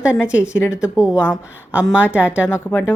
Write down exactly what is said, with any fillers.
തന്നെ ചേച്ചിയുടെ അടുത്ത് പോവാം, അമ്മ ടാറ്റ എന്നൊക്കെ പറഞ്ഞിട്ട്